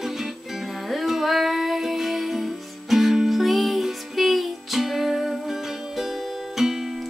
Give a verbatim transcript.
In other words, please be true.